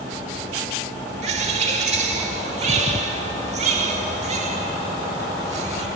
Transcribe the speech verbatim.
(no speech)